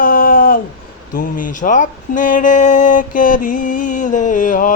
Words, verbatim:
তুমি স্বপ্নে রেখে দিলে